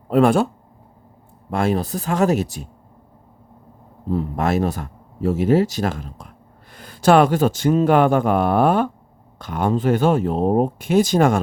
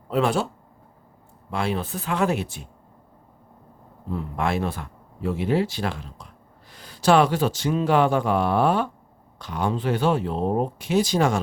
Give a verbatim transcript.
얼마죠? 마이너스 사가 되겠지. 음, 마이너스 사. 여기를 지나가는 거야. 자, 그래서 증가하다가 감소해서 요렇게 지나가는